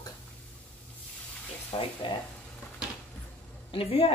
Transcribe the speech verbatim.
Just like that. And if you have